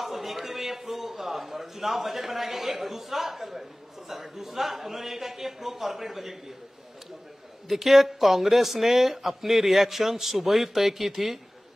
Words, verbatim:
आपको देखते हुए ये प्रो चुनाव बजट बनाया गया। एक दूसरा दूसरा उन्होंने कहा कि प्रो कॉर्पोरेट बजट भी है। देखिए, कांग्रेस ने अपनी रिएक्शन सुबह ही तय की थी